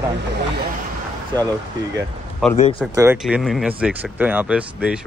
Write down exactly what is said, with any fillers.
चलो ठीक है। और देख सकते हो क्लीनलीनेस देख सकते हो यहाँ पे इस देश